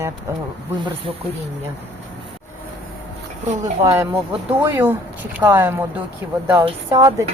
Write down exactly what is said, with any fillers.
Вимерзло коріння. Проливаємо водою, чекаємо, доки вода осяде.